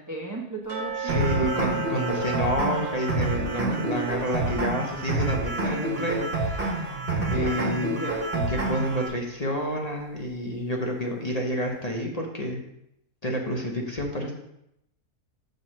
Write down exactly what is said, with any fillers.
ejemplo y todo lo que... Sí, cuando, cuando se enoja y se le la agarra latigazos y eso también está en el trailer. Y, y que Juan lo traiciona y yo creo que irá a llegar hasta ahí porque de la crucifixión parece.